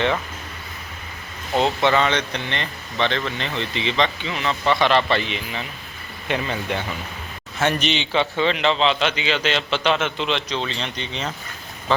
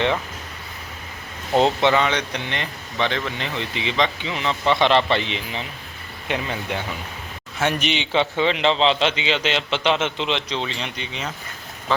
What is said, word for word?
ਉਹ ਪਰਾਂ ਵਾਲੇ ਤਿੰਨੇ ਬਾਰੇ ਬੰਨੇ ਹੋਏ ਸੀਗੇ। ਬਾਕੀ ਹੁਣ ਆਪਾਂ ਹਰਾ ਪਾਈਏ ਇਹਨਾਂ ਨੂੰ, ਫਿਰ ਮਿਲਦੇ ਹਾਂ ਹੁਣ। ਹਾਂਜੀ ਕੱਖ ਵੰਡਾ ਪਾਤਾ ਸੀਗਾ ਅਤੇ ਆਪਾਂ ਧਾਰਾ ਧੁਰਾ ਚੋਲੀਆਂ ਸੀਗੀਆਂ।